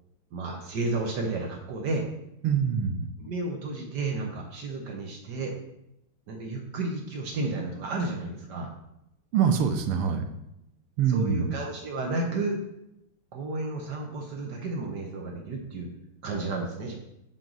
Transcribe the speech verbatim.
まあ、正座をしたみたいな格好で、うん。目を閉じて、なんか静かにして、なんかゆっくり息をしてみたいなとかあるじゃないですか。まあ、そうですね、はい。うそういうん。感じではなく、公園を散歩するだけでも瞑想ができるっていう感じなんですね、じゃあ。